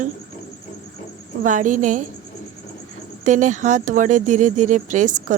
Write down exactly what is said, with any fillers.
વાળીને તેને હાથ વડે ધીરે ધીરે પ્રેસ કરો.